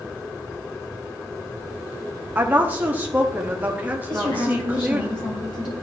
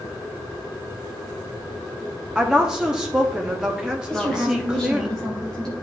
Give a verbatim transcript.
I've not so spoken that thou canst not see clearly.